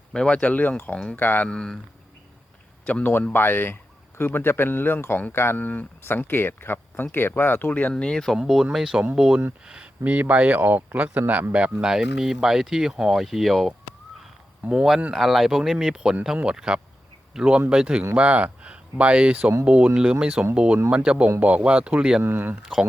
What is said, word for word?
ไม่ว่าจะเรื่องของการจำนวนใบคือมันจะเป็นเรื่องของการสังเกตครับสังเกตว่าทุเรียนนี้สมบูรณ์ไม่สมบูรณ์มีใบออกลักษณะแบบไหนมีใบที่ห่อเหี่ยวม้วนอะไรพวกนี้มีผลทั้งหมดครับรวมไปถึงว่าใบสมบูรณ์หรือไม่สมบูรณ์มันจะบ่งบอกว่าทุเรียนของ